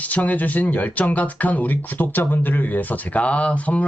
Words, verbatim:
시청해주신 열정 가득한 우리 구독자분들을 위해서 제가 선물